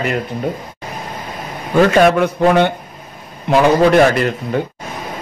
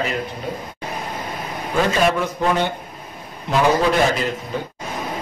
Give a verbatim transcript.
Add ചെയ്തിട്ടുണ്ട്. ഒരു table spoon മുളക് പൊടി ആഡ് ചെയ്തിട്ടുണ്ട്.